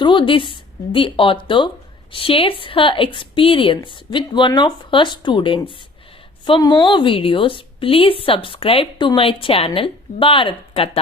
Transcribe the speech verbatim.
Through this, the author shares her experience with one of her students. For more videos, please subscribe to my channel Bharat Katha.